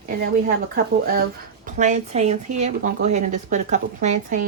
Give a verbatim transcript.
And then we have a couple of plantains here. We're gonna go ahead and just put a couple plantains